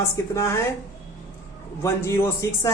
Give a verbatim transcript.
कितना है, one zero six है।